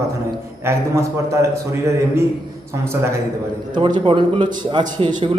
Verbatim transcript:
কথা নয়, এক দু মাস পর তার শরীরের এমনি সমস্যা দেখা দিতে পারে। তোমার যে প্রবলেমগুলো আছে সেগুলো